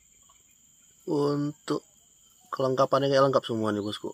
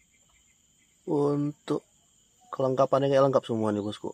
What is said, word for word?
Untuk kelengkapannya kayak lengkap semua nih bosku.